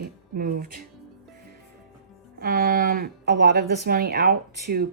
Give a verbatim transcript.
moved um, a lot of this money out to